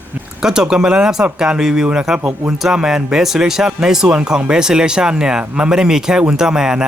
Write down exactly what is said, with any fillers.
ก็จบกันไปแล้วนะครับสำหรับการรีวิวนะครับผม Ultraman Base Selection ในส่วนของ Base Selection เนี่ยมันไม่ได้มีแค่ Ultraman นะ